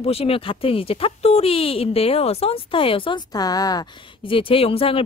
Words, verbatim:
보시면 같은 이제 탑도리인데요. 선스타예요, 선스타. 이제 제 영상을